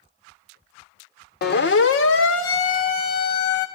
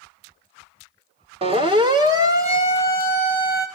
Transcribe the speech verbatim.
(no speech)